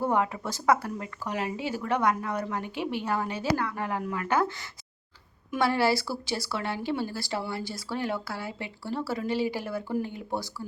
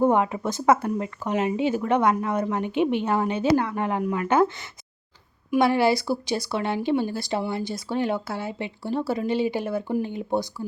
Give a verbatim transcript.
Water పోసి పక్కన పెట్టుకోవాలండి. ఇది కూడా వన్ అవర్ మనకి బియ్యం అనేది నానాలన్నమాట. మనం రైస్ కుక్ చేసుకోవడానికి ముందుగా స్టవ్ ఆన్ చేసుకొని ఇలా ఒక కళాయి పెట్టుకొని ఒక రెండు లీటర్ల వరకు నీళ్ళు పోసుకొని